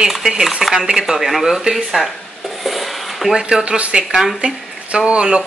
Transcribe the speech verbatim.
Este es el secante que todavía no voy a utilizar. Tengo este otro secante. Esto lo